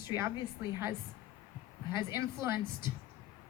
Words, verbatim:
obviously has has influenced